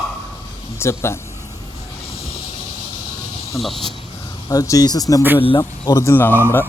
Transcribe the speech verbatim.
Japan കണ്ടോ, അത് chases നമ്പറും എല്ലാം ഒറിജിനലാണ്. നമ്മുടെ